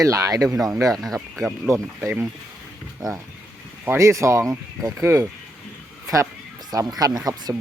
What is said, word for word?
หลายเด้อพี่น้องเด้อนะครับเกือบล้นเต็มอ่าข้อที่สองก็คือแฟบสำคัญนะครับ